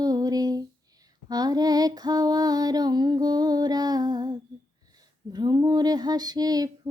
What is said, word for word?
রে আর এক হাওয়া রঙ্গরাগ ভ্রমর হাসে